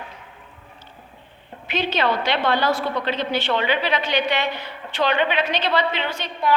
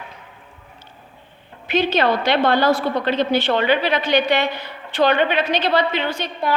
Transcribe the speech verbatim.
फिर क्या होता है, बाला उसको पकड़ के अपने शोल्डर पे रख लेता है। शोल्डर पे रखने के बाद फिर उसे एक